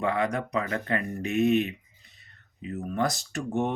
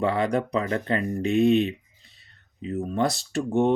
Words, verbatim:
బాధపడకండి. You must go